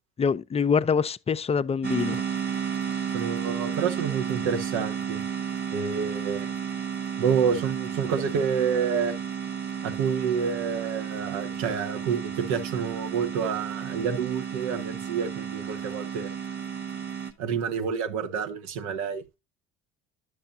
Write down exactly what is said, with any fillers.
Lo li guardavo spesso da bambino. Sono però sono molto interessanti. E, boh, son son cose che a cui ehm, cioè a cui che piacciono molto a agli adulti, a mia zia, quindi molte volte rimanevo lì a guardarle insieme a lei.